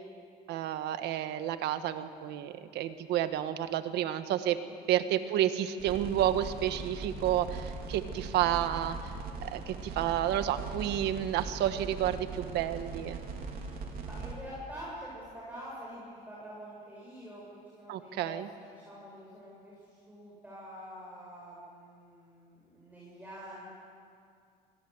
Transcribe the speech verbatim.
uhm, è la casa con cui che di cui abbiamo parlato prima. Non so se per te pure esiste un luogo specifico che ti fa ehm, che ti fa non lo so, a cui, mhmm, associ i ricordi più belli. Ma in realtà c'è questa casa di cui ti parlavo anche io, poi ci sono dei Okay. posti, diciamo, dove sono cresciuta, mhmm, negli an